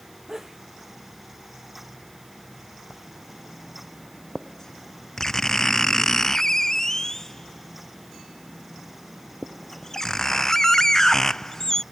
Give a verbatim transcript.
(no speech)